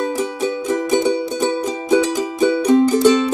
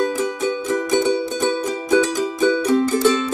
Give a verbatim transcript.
(no speech)